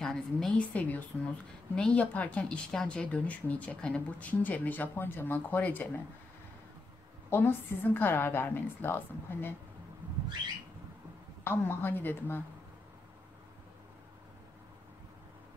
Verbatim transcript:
kendinizi, neyi seviyorsunuz, neyi yaparken işkenceye dönüşmeyecek. Hani bu Çince mi, Japonca mı, Korece mi? Ona sizin karar vermeniz lazım. Hani ama hani dedim ha.